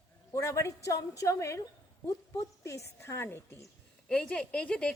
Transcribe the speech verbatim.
পোড়াবাড়ির চমচমের উৎপত্তি স্থান এটি। এই যে এই যে